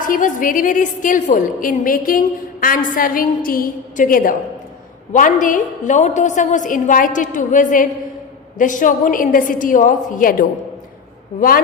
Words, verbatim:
He was very very skillful in making and serving tea together. One day, Lord Tosa was invited to visit the shogun in the city of Yedo. One